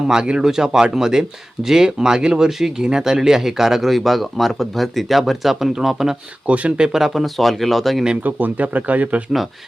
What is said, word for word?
मागील व्हिडिओच्या पार्टमध्ये जे मागील वर्षी घेण्यात आलेली आहे कारागृह विभाग मार्फत भरती, त्या भरतीचा आपण मित्रांनो आपण क्वेश्चन पेपर आपण सॉल्व केला होता की नेमकं कोणत्या प्रकारचे प्रश्न